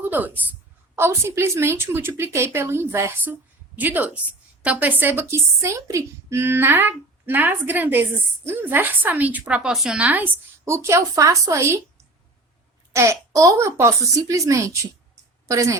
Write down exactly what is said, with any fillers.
por dois. Ou simplesmente multipliquei pelo inverso de dois. Então, perceba que sempre na, nas grandezas inversamente proporcionais, o que eu faço aí é, ou eu posso simplesmente, por exemplo,